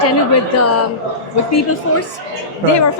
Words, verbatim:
channel with um, with People Force. They were